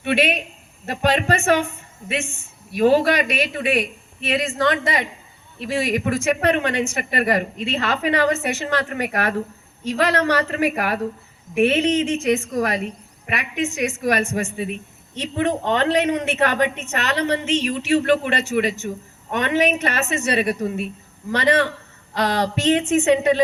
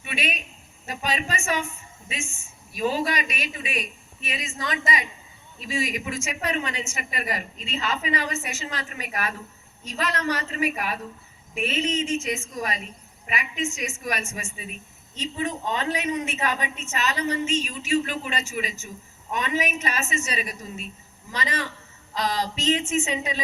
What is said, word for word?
Today, the purpose of this yoga day today here is not that ఇప్పుడు చెప్పారు మన instructor గారు, ఇది హాఫ్ అన్ అవర్ సెషన్ మాత్రమే కాదు, ఇవాళ మాత్రమే కాదు, డైలీ ఇది చేసుకోవాలి, ప్రాక్టీస్ చేసుకోవాల్సి వస్తుంది. ఇప్పుడు ఆన్లైన్ ఉంది కాబట్టి చాలామంది యూట్యూబ్లో కూడా చూడొచ్చు, ఆన్లైన్ క్లాసెస్ జరుగుతుంది. మన పిహెచ్సి సెంటర్లో